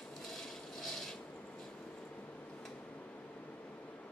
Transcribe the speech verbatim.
(no speech)